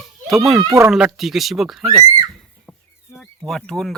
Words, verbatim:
तो मग पुराण लागती कशी बघ, है का वाटून